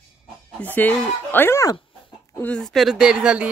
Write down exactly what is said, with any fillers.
Olha lá o desespero deles ali.